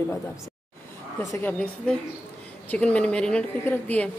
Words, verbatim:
बाद आपसे जैसा कि आप देख सकते हैं चिकन मैंने मैरिनेट करके रख दिया है।